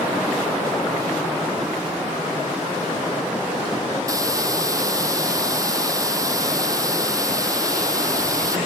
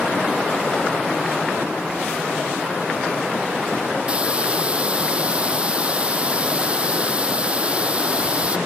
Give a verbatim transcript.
(no speech)